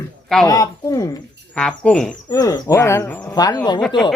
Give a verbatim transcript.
เก้าหาบกุ้งหาบกุ้งเออโอ้นั้นฝันบอกว่าตัว